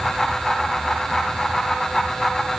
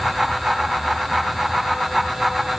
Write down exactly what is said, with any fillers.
(no speech)